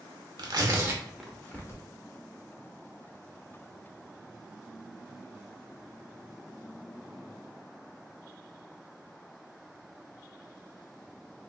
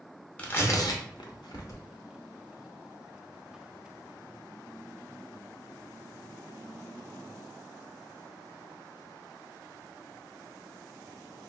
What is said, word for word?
(no speech)